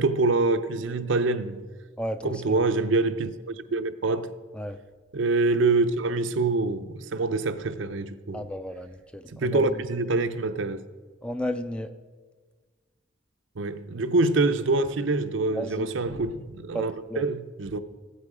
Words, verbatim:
Plutôt pour la cuisine italienne. Ouais, toi Comme aussi. toi, j'aime bien les pizzas, j'aime bien les pâtes. Ouais. Et le tiramisu, c'est mon dessert préféré, du Ah coup. bah voilà, nickel. C'est On est plutôt la aligné. cuisine italienne qui m'intéresse. On est aligné. Oui. Du coup, je, te- je dois filer, je dois, j'ai Vas-y, reçu un coup, pas de un problème. appel, je dois